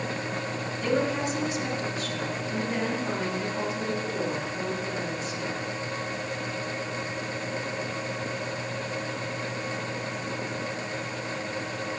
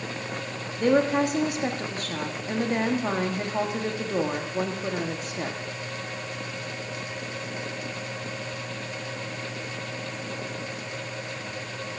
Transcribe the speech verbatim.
They were passing a spectacle shop, and Madame Vine had halted at the door, one foot on its step.